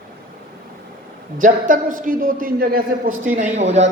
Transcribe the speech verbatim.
जब तक उसकी दो तीन जगह से पुष्टि नहीं हो जाती